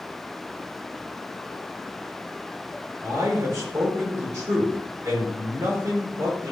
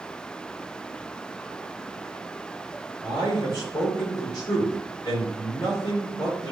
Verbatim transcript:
I have spoken the truth, and nothing but the